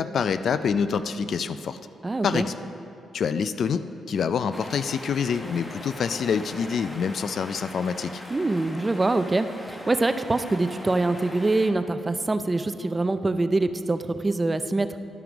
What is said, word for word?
par étape et une authentification forte. Ah, okay. Par exemple, tu as l'Estonie qui va avoir un portail sécurisé, mais plutôt facile à utiliser, même sans service informatique. Hmm, je vois, ok. Ouais, c'est vrai que je pense que des tutoriels intégrés, une interface simple, c'est des choses qui vraiment peuvent aider les petites entreprises euh, à s'y mettre.